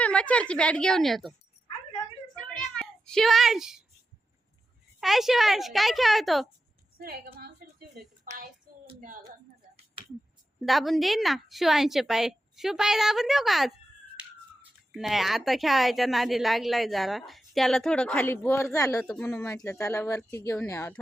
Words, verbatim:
मच्छरची bat घेऊन येतो. शिवांश काय शिवांश काय खेळतो? दाबून देईन ना शिवांशचे पाय. शिव पाय दाबून देऊ का आज? नाही आता खेळायच्या नादी लागलाय जरा. त्याला थोडं खाली बोर झालं होतं म्हणून म्हटलं चला वरती घेऊन यावं.